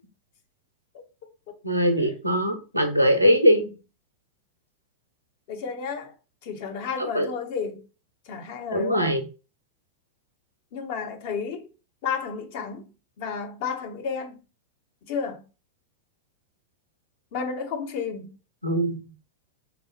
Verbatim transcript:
Hơi bị khó, bạn gợi ý đi. Được chưa nhá? Chỉ chở được hai người ừ. thôi gì? Chở hai người. Đúng rồi. Nhưng mà lại thấy ba thằng Mỹ trắng và ba thằng Mỹ đen. Chưa? Mà nó lại không chìm. Ừ.